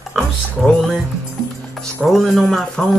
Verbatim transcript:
I'm scrolling, scrolling on my phone.